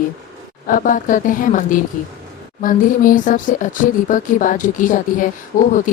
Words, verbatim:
अब बात करते हैं मंदिर की। मंदिर में सबसे अच्छे दीपक की बात जो की जाती है वो होती